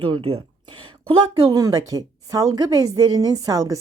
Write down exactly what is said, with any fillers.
dur diyor. Kulak yolundaki salgı bezlerinin salgısı